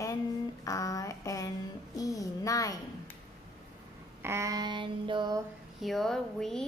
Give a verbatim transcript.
N I N E, nine. And uh, here we